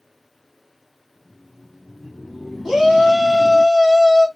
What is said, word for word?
(no speech)